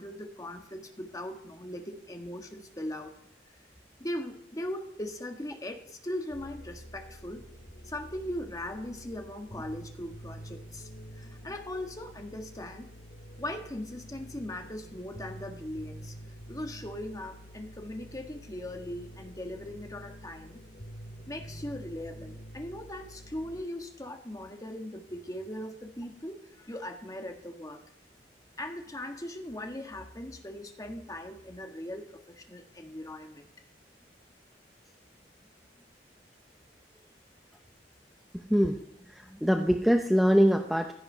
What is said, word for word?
handle the conflicts without no letting emotions spill out. They, they would disagree yet still remain respectful, something you rarely see among college group projects. And I also understand why consistency matters more than the brilliance, because showing up and communicating clearly and delivering it on a time makes you reliable. And you know that slowly you start monitoring the behavior of the people you admire at the work. And the transition only happens when you spend time in a real professional environment. Hmm. The biggest learning apart